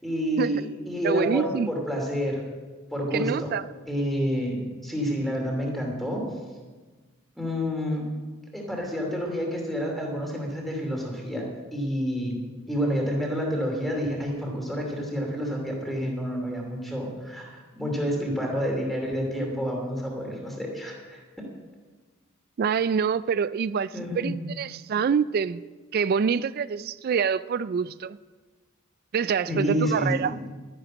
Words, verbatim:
y, y Pero era por, buenísimo. por placer, por ¿Qué gusto. nota? Eh, sí, sí, la verdad me encantó. Mm, eh, para estudiar teología hay que estudiar a- algunos semestres de filosofía y, y bueno, ya terminando la teología dije, ay, por gusto ahora quiero estudiar filosofía, pero dije, no, no, no, ya mucho, mucho despilfarro de dinero y de tiempo, vamos a ponerlo serio. Ay, no, pero igual súper interesante. Qué bonito que hayas estudiado por gusto, pues ya después de Sí, tu sí, carrera.